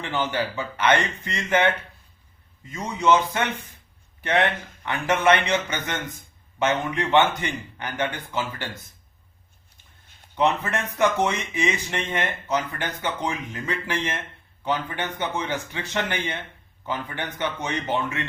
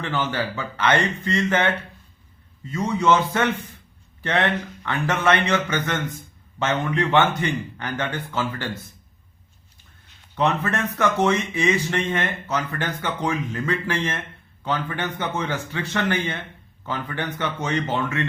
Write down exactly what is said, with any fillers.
and all that, but I feel that you yourself can underline your presence by only one thing, and that is confidence. Confidence का कोई as नहीं है, confidence का कोई limit नहीं है, confidence का कोई रेस्ट्रिक्शन नहीं है, कॉन्फिडेंस का कोई बाउंड्री